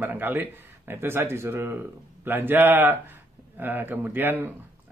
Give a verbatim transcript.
barangkali. Nah itu saya disuruh belanja, kemudian